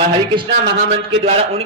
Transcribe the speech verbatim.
हरे कृष्णा महामंत्र के द्वारा